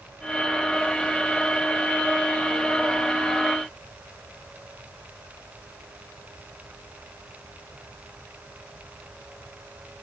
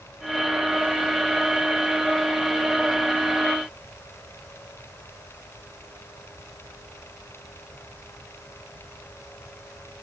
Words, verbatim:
(no speech)